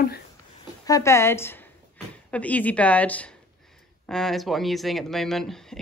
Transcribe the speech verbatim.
her bed of Easy Bed uh, is what I'm using at the moment.